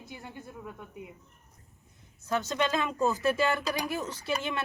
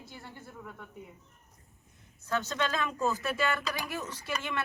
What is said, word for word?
चीज़ों की ज़रूरत होती है। सबसे पहले हम कोफ्ते तैयार करेंगे, उसके लिए मैं